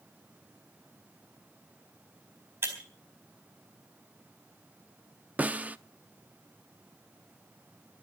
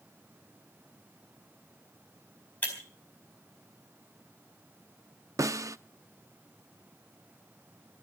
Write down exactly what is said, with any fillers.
(no speech)